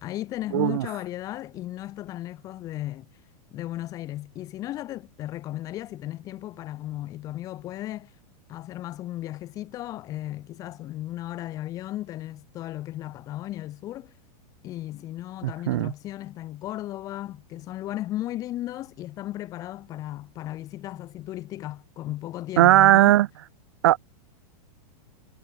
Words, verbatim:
Ahí tenés mucha Uf, variedad y no está tan lejos de, de Buenos Aires. Y si no, ya te, te recomendaría, si tenés tiempo para, como, y tu amigo puede, hacer más un viajecito, eh, quizás en una hora de avión tenés todo lo que es la Patagonia, el sur. Y si no, también otra ujú. opción está en Córdoba, que son lugares muy lindos y están preparados para, para visitas así turísticas con poco tiempo, ¿no? Ah, ah,